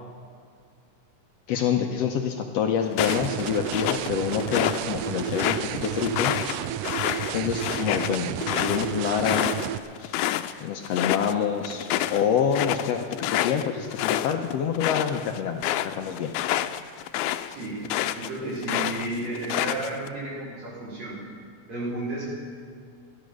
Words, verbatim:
que son, que son satisfactorias, buenas, son divertidas, pero no te das como con el cerebro un poquito frito. Entonces, como, bueno, subimos una hora, nos calmamos, o nos queda un poquito de tiempo, que está haciendo falta, subimos una hora y terminamos, acabamos bien. Sí, yo creo que sí, el tiene esa función. El